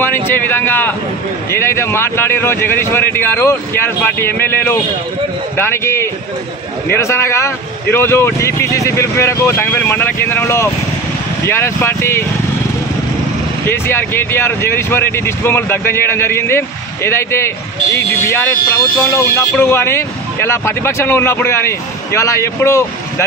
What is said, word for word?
అవమానించే విధంగా ఏదైతే మాట్లాడారో జగదీశ్వర్ రెడ్డి గారు టీఆర్ఎస్ పార్టీ ఎమ్మెల్యేలు దానికి నిరసనగా ఈరోజు టీపీసీసీ పిలుపు మేరకు తంగపల్లి మండల కేంద్రంలో టీఆర్ఎస్ పార్టీ కేసీఆర్ కేటీఆర్ జగదీశ్వర్ రెడ్డి దిష్టిబొమ్మలు దగ్ధం చేయడం జరిగింది. ఏదైతే ఈ బీఆర్ఎస్ ప్రభుత్వంలో ఉన్నప్పుడు కానీ ఇలా ప్రతిపక్షంలో ఉన్నప్పుడు కానీ ఇవాళ ఎప్పుడు